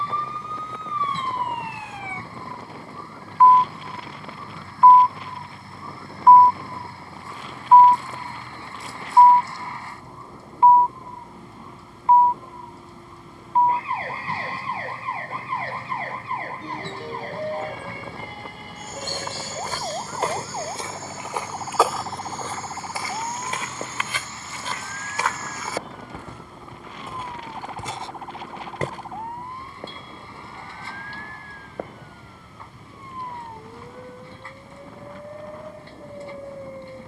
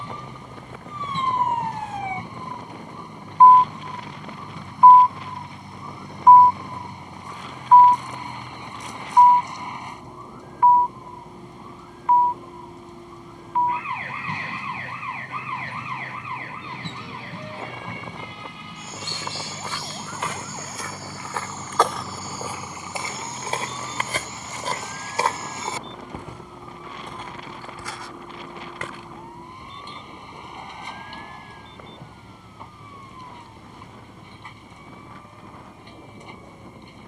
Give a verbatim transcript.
(no speech)